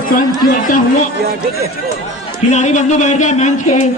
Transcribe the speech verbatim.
पंच आता हुआ खिलाड़ी बंधु बैठ जाए मंच के।